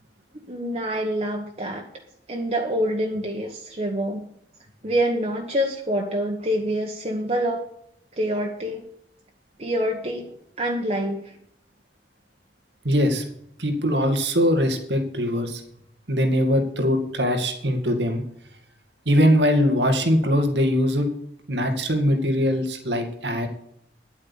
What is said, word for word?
Mm, I love that. In the olden days, river were not just water, they were a symbol of purity, purity and life. Yes, people also respect rivers. They never throw trash into them. Even while washing clothes, they use natural materials like ash